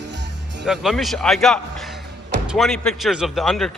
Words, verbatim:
Let me show, I got twenty pictures of the under